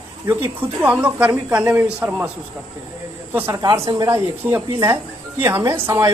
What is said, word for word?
जो कि खुद को हम लोग कर्मी करने में भी शर्म महसूस करते हैं। तो सरकार से मेरा एक ही अपील है कि हमें समायोजन